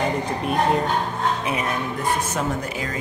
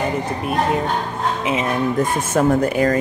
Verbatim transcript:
Excited to be here, and this is some of the areas